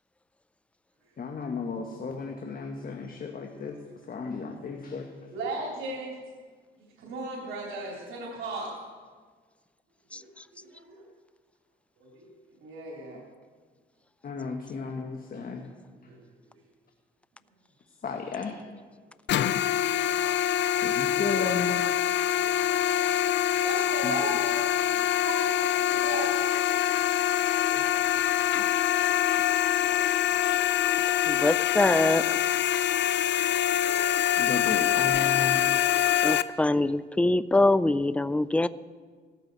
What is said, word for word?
Y'all know I'm a little slow when it comes down to certain shit like this, so I don't be on Facebook. Legend! Come on, brother, it's ten o'clock. Yeah, yeah. I don't know, Keanu said. Fire. What's up? It's funny people we don't get.